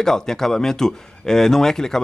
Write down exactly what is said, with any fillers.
legal, tem acabamento, é, não é aquele acabamento